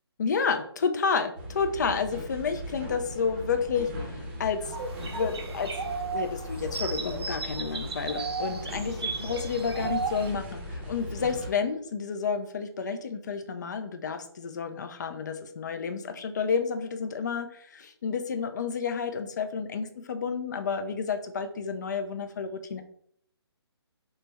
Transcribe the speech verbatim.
Ja, total, total. Also, für mich klingt das so wirklich, als würd als hättest du jetzt schon überhaupt gar keine Langeweile. Und eigentlich brauchst du dir über gar nichts Sorgen machen. Und selbst wenn, sind diese Sorgen völlig berechtigt und völlig normal und du darfst diese Sorgen auch haben, denn das ist 'n neuer Lebensabschnitt. Neue Lebensabschnitte sind immer 'n bisschen mit Unsicherheit und Zweifel und Ängsten verbunden, aber wie gesagt, sobald diese neue wundervolle Routine